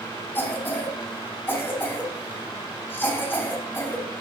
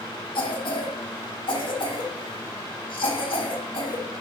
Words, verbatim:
(no speech)